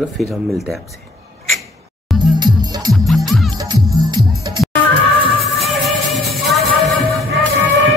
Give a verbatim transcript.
फिर हम मिलते हैं आपसे।